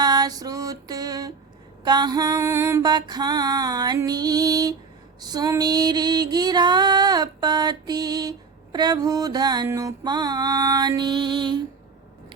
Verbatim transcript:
श्रुत कहूँ बखानी, सुमिरी गिरापति प्रभु धनु पानी।